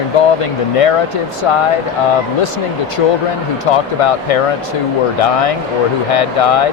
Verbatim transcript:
involving the narrative side of listening to children who talked about parents who were dying or who had died.